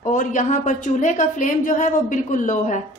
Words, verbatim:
और यहाँ पर चूल्हे का फ्लेम जो है वो बिल्कुल लो है।